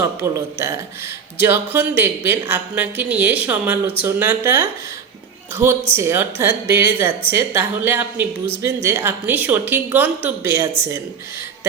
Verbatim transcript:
সফলতা। যখন দেখবেন আপনাকে নিয়ে সমালোচনাটা হচ্ছে অর্থাৎ বেড়ে যাচ্ছে, তাহলে আপনি বুঝবেন যে আপনি সঠিক গন্তব্যে আছেন।